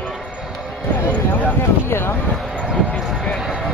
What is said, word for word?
Ja.